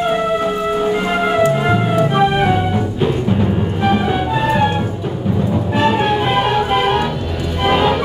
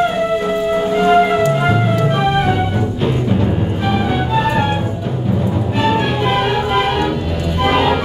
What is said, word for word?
(no speech)